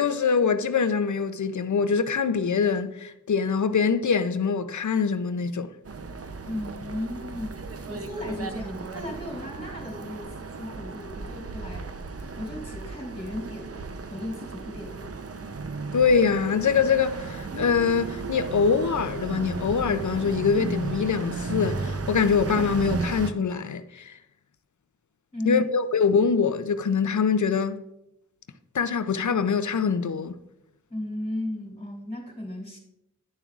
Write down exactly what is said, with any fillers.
就是我基本上没有自己点过，我就是看别人点，然后别人点什么我看什么那种。嗯，我后来是这样，后来被我妈骂了，我就辞职，后来我就只看别人点，我就自己不点。对呀、啊，这个这个，呃，你偶尔的吧，你偶尔，比方说一个月点那么一两次，我感觉我爸妈没有看出来，因为没有没有问我，就可能他们觉得大差不差吧，没有差很多。嗯，哦，那可能是。